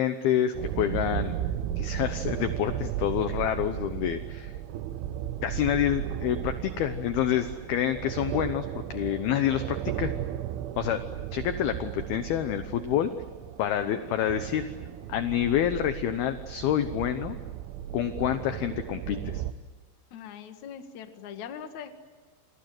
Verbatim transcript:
que juegan quizás deportes todos raros donde casi nadie eh, practica. Entonces creen que son buenos porque nadie los practica. O sea, chécate la competencia en el fútbol para, de- para decir a nivel regional soy bueno, ¿con cuánta gente compites? Ah, eso no es cierto. O sea, ya me vas a